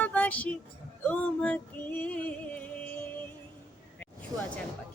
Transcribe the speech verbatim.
ভালোবাসি তোমাকে। শোয়া চান পাখি।